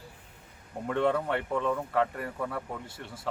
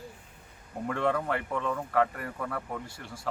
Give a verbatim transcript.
Mummidivaram, I. Polavaram, Katrenikona police station